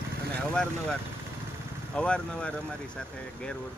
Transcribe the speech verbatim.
અને અવારનવાર અવારનવાર અમારી સાથે ગેરવર્તન